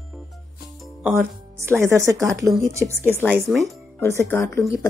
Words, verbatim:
और स्लाइसर से काट लूंगी चिप्स के स्लाइस में और इसे काट लूंगी